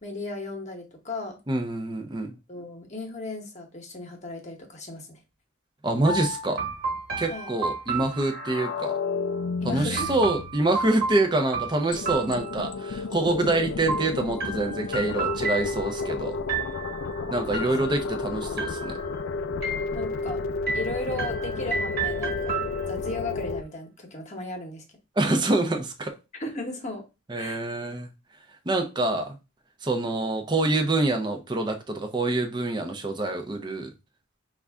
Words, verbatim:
メディア読んだりとか、うんうんうんとインフルエンサーと一緒に働いたりとかしますね。あ、マジっすか。結は構今風っていうかい。今楽し風そう今風っていうかなんか楽しそうなんか広告代理店っていうともっと全然毛色違いそうですけどなんかいろいろできて楽しそうですね。なんかいろいろできる反面なんか雑用係だみたいな時もたまにあるんですけあ、そうなんですか。どそうへえ。なんかそのこういう分野のプロダクトとかこういう分野の商材を売る